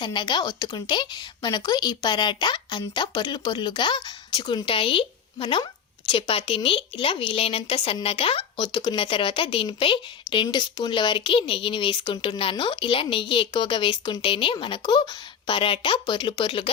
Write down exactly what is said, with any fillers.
సన్నగా ఒత్తుకుంటే మనకు ఈ పరాటా అంతా పొర్లు పొర్లుగా చుకుంటాయి. మనం చపాతీని ఇలా వీలైనంత సన్నగా ఒత్తుకున్న తర్వాత దీనిపై రెండు స్పూన్ల వరకు నెయ్యిని వేసుకుంటున్నాను. ఇలా నెయ్యి ఎక్కువగా వేసుకుంటేనే మనకు పరాటా పొర్లు పొర్లుగా